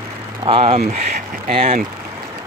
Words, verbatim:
Um, and